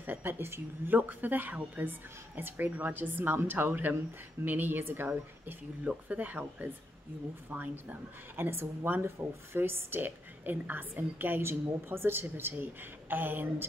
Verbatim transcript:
But if you look for the helpers, as Fred Rogers' mum told him many years ago, if you look for the helpers, you will find them. And it's a wonderful first step in us engaging more positivity and